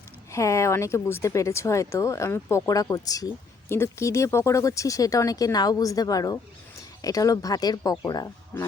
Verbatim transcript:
হ্যাঁ, অনেকে বুঝতে পেরেছো হয়তো আমি পকোড়া করছি, কিন্তু কী দিয়ে পকোড়া করছি সেটা অনেকে নাও বুঝতে পারো। এটা হলো ভাতের পকোড়া।